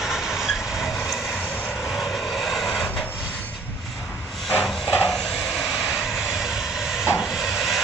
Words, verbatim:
(no speech)